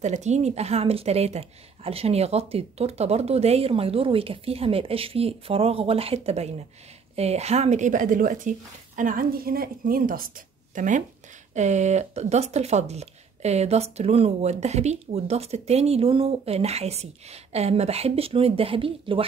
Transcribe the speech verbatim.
تلاتين يبقى هعمل تلاتة علشان يغطي التورته برضو داير ما يدور ويكفيها، ما يبقاش فيه فراغ ولا حته باينه. آه هعمل ايه بقى دلوقتي؟ انا عندي هنا اتنين دست، تمام؟ آه دست الفضل، آه دست لونه ذهبي والدست التاني لونه آه نحاسي. آه ما بحبش لون الذهبي لوحده